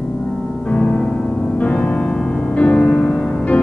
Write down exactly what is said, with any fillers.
(no speech)